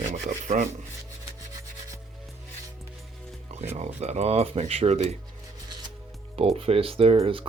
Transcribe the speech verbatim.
And with up front. Clean all of that off. Make sure the bolt face there is